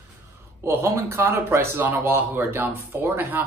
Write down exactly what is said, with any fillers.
Well, home and condo prices on Oahu are down four and a half